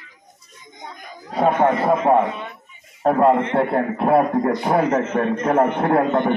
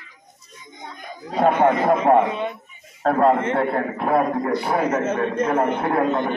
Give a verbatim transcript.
সাবাস সাবাস। এবার দেখেন খেলার দিকে খেয়াল রাখবেন, খেলার সিরিয়াল ভাবে